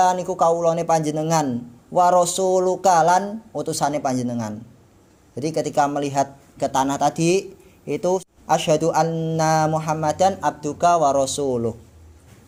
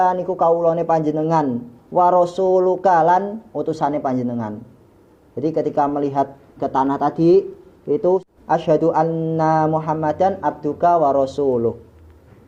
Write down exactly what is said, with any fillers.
niku kawulane panjenengan wa rasuluka lan utusane panjenengan. Jadi ketika melihat ke tanah tadi itu asyhadu anna Muhammadan abduka wa rasuluh.